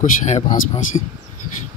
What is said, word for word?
कुछ है पास पास ही।